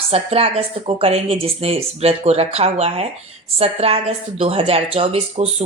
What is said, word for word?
सत्रह अगस्त को करेंगे जिसने इस व्रत को रखा हुआ है। सत्रह अगस्त दो हज़ार चौबीस को